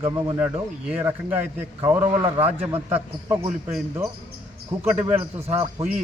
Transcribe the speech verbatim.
గమగున్నాడో ఏ రకంగా అయితే కౌరవుల రాజ్యం అంతా కుప్పగూలిపోయిందో కూకటి వేలతో సహా పొయ్యి